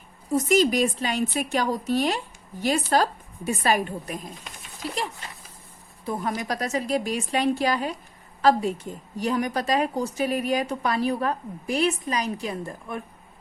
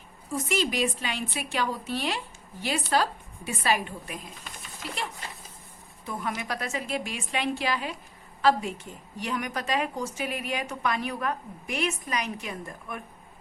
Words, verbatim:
उसी बेसलाइन से क्या होती हैं, ये सब डिसाइड होते हैं। ठीक है, तो हमें पता चल गया बेसलाइन क्या है। अब देखिए, ये हमें पता है कोस्टल एरिया है तो पानी होगा बेसलाइन के अंदर, और